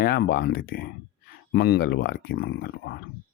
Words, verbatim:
यहाँ बांध दें, मंगलवार की मंगलवार।